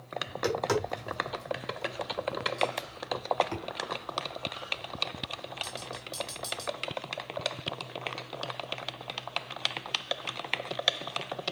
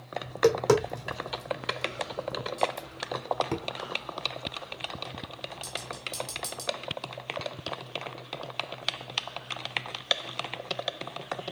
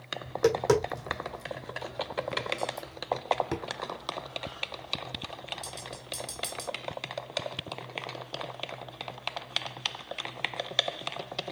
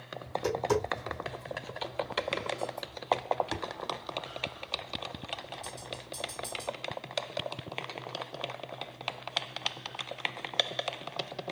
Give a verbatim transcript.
(no speech)